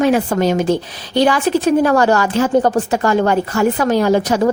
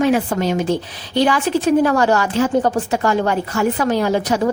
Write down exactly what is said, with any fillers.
సమయం ఇది. ఈ రాశికి చెందిన వారు ఆధ్యాత్మిక పుస్తకాలు వారి ఖాళీ సమయాల్లో చదువు